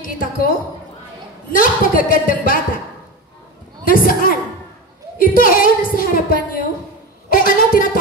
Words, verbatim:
Kita ko, napakagandang bata. Nasaan? Ito o, nasa harapan niyo? O anong tinatawag?